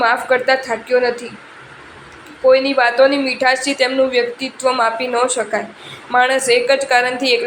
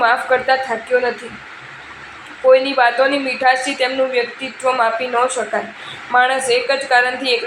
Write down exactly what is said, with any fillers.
માફ કરતા થાક્યો નથી. કોઈની વાતોની મીઠાશથી તેમનું વ્યક્તિત્વ માપી ન શકાય. માણસ એક જ કારણથી એકલો